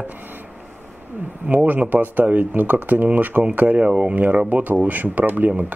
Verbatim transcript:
Можно поставить, но как-то немножко он коряво у меня работал, в общем, проблемы.